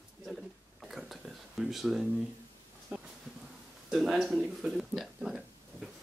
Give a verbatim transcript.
Koldt det lidt. Lyset inde i. Det er nice, men ikke få det. Ja, det er meget godt.